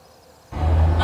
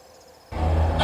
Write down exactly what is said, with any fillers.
(no speech)